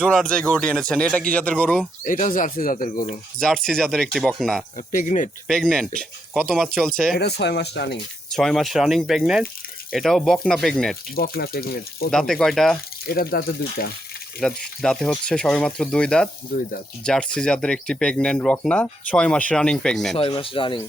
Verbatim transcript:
জোড়ার যে গরুটি এনেছেন এটা কি জাতের গরু? এটা জার্সি জাতের গরু। জার্সি জাতের একটি বকনা, প্রেগনেন্ট। প্রেগনেন্ট কত মাস চলছে? এটা ছয় মাস রানিং। ছয় মাস রানিং প্রেগনেন্ট। এটাও বকনা প্রেগনেন্ট। বকনা প্রেগনেন্ট। দাঁতে কয়টা? এটার দাঁতে দুইটা। এটা দাঁতে হচ্ছে সবেমাত্র দুই দাঁত। দুই দাঁত। জার্সি জাতের একটি প্রেগনেন্ট বকনা, ছয় মাস রানিং প্রেগনেন্ট। ছয় মাস রানিং।